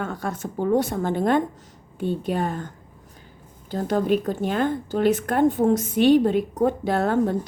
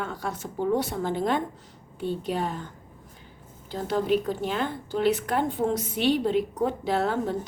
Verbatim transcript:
akar sepuluh sama dengan tiga. Contoh berikutnya, tuliskan fungsi berikut dalam bentuk